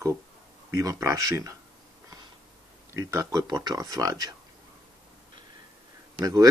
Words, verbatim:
ko ima prašina. I tako je počela svađa. Nego